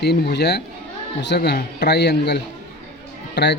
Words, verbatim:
तीन भुजा असं का ट्रायंगल ट्राय